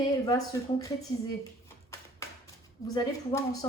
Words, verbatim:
et elle va se concrétiser. Vous allez pouvoir en sortir.